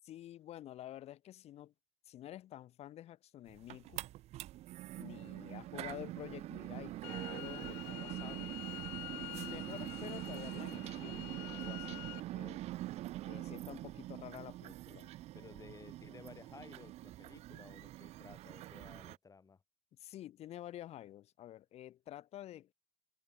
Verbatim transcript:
Sí, bueno, la verdad es que si no, si no eres tan fan de Hatsune Miku, ni has jugado el Project Mirai, que es un juego en el que no sabes, mejor espérate a verla en el cine o así, porque sí está un poquito rara la película. Pero de, tiene varias idols la película o de qué trata, o sea, la trama. Sí, tiene varios idols. A ver, eh, trata de